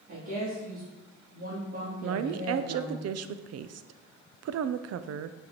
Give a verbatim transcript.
I guess use one bump. Line the edge of the dish with paste. Put on the cover